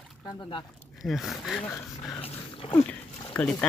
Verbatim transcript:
Kan tanda. Kulit